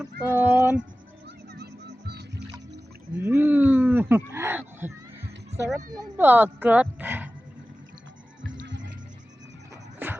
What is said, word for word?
Ton. Hmm. Sarap ng dagat.